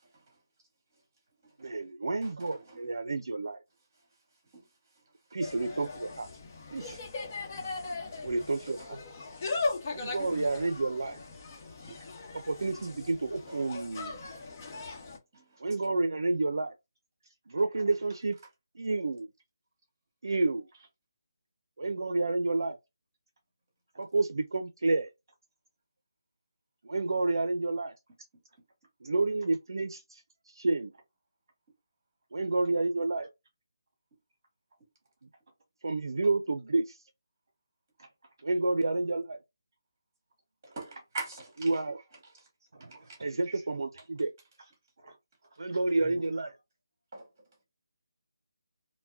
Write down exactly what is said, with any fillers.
Man, when God rearrange your life, peace will return to your heart. Peace will return to your heart. God rearrange your life. Opportunities begin to open. When God rearrange your life, broken relationship, heal. Heal. When God rearrange your life, purpose become clear. When God rearrange your life, glory replaced shame. When God rearrange your life, from zero to grace. When God rearrange your life, you are exempted from untimely death. When God rearrange your life,